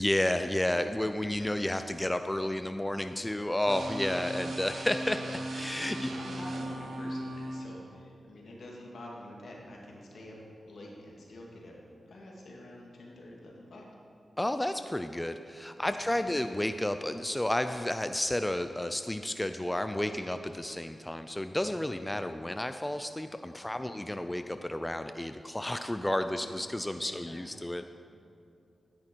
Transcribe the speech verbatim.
Yeah, yeah, when when you know you have to get up early in the morning too. Oh, yeah, and, uh, y I'm not a morning person and so, I mean, it doesn't bother me with that. I can stay up late and still get up, I'd say around ten thirty, eleven o'clock. Oh, that's pretty good. I've tried to wake up uh, so I've had set a a sleep schedule where I'm waking up at the same time, so it doesn't really matter when I fall asleep, I'm probably gonna wake up at around eight o'clock regardless just 'cause I'm so used to it.